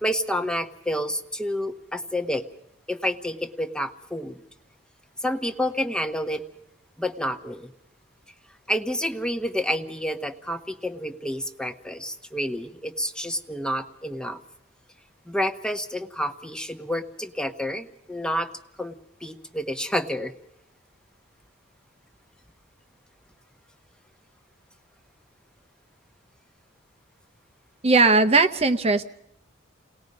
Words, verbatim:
My stomach feels too acidic if I take it without food. Some people can handle it, but not me. I disagree with the idea that coffee can replace breakfast. Really, it's just not enough. Breakfast and coffee should work together, not compete with each other. Yeah, that's interesting.